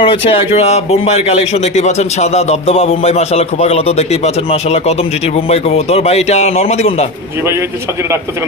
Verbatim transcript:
রয়েছে একজোড়া বোম্বাইয়ের কালেকশন দেখতে পাচ্ছেন, সাদা দবদবা বোম্বাই, মাশাআল্লাহ খোপা গলা তো দেখতেই পাচ্ছেন, মাশাআল্লাহ কদম জিটির বোম্বাই কবুতর। ভাই এটা নরমাদি কোনটা? জি ভাই এই যে সাজিয়ে রাখতেছেন